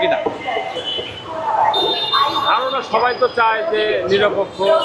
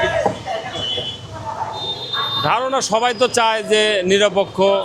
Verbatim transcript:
ধারণা সবাই তো চায় যে নিরপেক্ষ